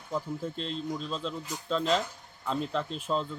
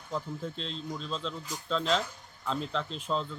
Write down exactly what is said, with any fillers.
প্রথম থেকে এই মুড়ি বাজার উদ্যোগটা নেয়, আমি তাকে সহযোগিতা